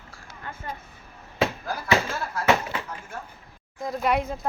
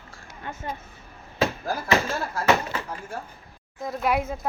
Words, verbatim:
असं तर गाईज आता